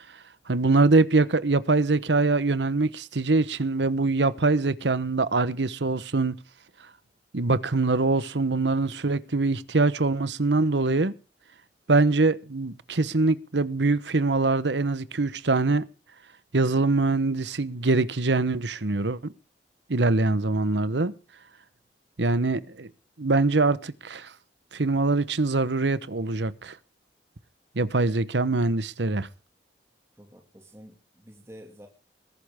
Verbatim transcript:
Hani bunlar da hep yaka- yapay zekaya yönelmek isteyeceği için ve bu yapay zekanın da argesi olsun, bakımları olsun, bunların sürekli bir ihtiyaç olmasından dolayı bence kesinlikle büyük firmalarda en az iki üç tane yazılım mühendisi gerekeceğini düşünüyorum ilerleyen zamanlarda. Yani e, bence artık firmalar için zaruriyet olacak yapay zeka mühendisleri. Çok haklısın. Biz de zaten